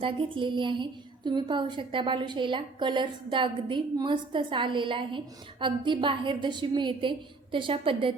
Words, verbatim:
घेतलेली आहे। तुम्ही पाहू शकता बालुशाहीला कलर सुद्धा अगदी मस्त असा आलेला आहे। अगदी बाहेर जशी मिळते तशा पद्धती